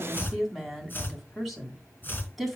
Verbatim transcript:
identity of man and of person. Different